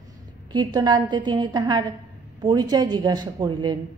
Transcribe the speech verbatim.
কীর্তনান্তে তিনি তাহার পরিচয় জিজ্ঞাসা করিলেন।